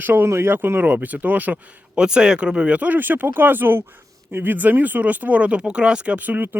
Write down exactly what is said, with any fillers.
що воно і як воно робиться. Тому що оце як робив, я теж все показував. Від замісу роствору до покраски абсолютно